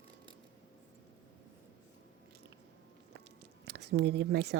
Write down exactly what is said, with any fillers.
So I'm going to give myself